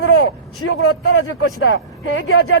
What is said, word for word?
으로 지옥으로 떨어질 것이다. 회개하지